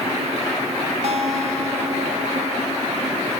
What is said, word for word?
(no speech)